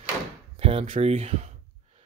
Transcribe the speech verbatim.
pantry.